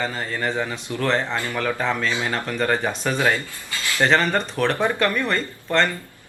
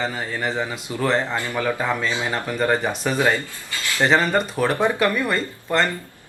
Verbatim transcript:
येणं जाणं सुरू आहे आणि मला वाटतं हा मे महिना पण जरा जास्तच राहील, त्याच्यानंतर थोडंफार कमी होईल पण